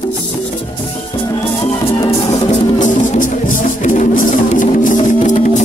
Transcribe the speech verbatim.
(no speech)